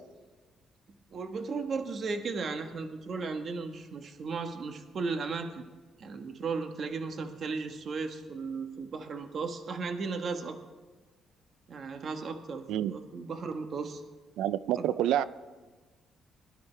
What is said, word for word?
والبترول برضه زي كده، يعني احنا البترول عندنا مش مش في معظم مش في كل الأماكن. يعني البترول تلاقيه مثلا في خليج السويس، في ال- في البحر المتوسط. احنا عندنا غاز أكتر، يعني غاز أكتر في امم في البحر المتوسط يعني في مصر أكتر. كلها.